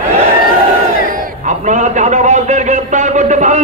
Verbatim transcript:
আপনারা চাঁদাবাজদের গ্রেফতার করতে পারেন।